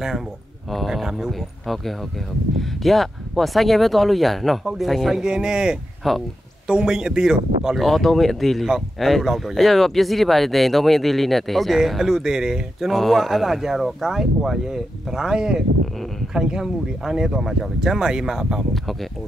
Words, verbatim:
တန်းပေါ့အဲ့ဒါမျိုးပေါ့ဟုတ်ကဲ့ဟုတ်ကဲ့ဟုတ်ဒီကဟိုဆိုင်ကယ်ပဲသွားလို့ရတယ်နော်ဟုတ်တယ်ဆိုင်ကယ်နဲ့ဟုတ်သုံးမိန်းအသေးတော့သွားလို့အော်သုံးမိန်းအသေးလေးအဲ့လိုလောက်တော့ရအဲ့တော့ပစ္စည်းတွေပါတယ်တင်သုံးမိန်းအသေးလေးနဲ့တင်ဟုတ်တယ်အဲ့လိုတည်တယ်ကျွန်တော်တို့ကအဲ့ဒါကြတော့ကားဟိုရဲ့ဗရားရဲ့ခိုင်ခန့်မှုတွေအားနည်းသွားမှကြောက်တယ်ကျမ်းမာရေးမှာအပါပေါ့ဟုတ်ကဲ့